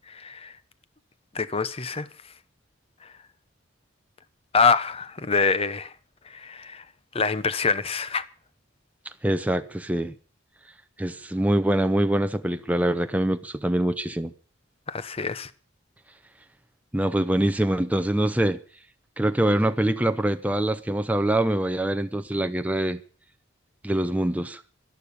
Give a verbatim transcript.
de ¿cómo se dice? Ah, de las inversiones. Exacto, sí. Es muy buena, muy buena esa película. La verdad que a mí me gustó también muchísimo. Así es. No, pues buenísimo. Entonces, no sé, creo que voy a ver una película, pero de todas las que hemos hablado, me voy a ver entonces La Guerra de, de los Mundos.